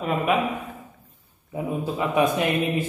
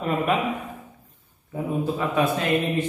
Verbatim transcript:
rekan-rekan. Dan untuk atasnya ini bisa